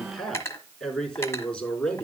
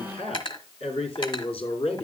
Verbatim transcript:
packed. Everything was already